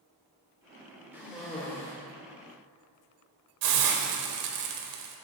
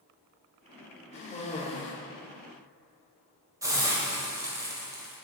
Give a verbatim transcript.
(no speech)